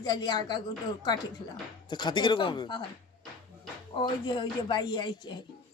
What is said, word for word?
জ্বালিয়ে আর কাগজ কাটে ফেলাম। খাতি কিরকম হবে? ওই যে ওই যে বাড়ি আইছে